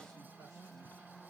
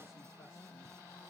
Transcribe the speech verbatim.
She's fast.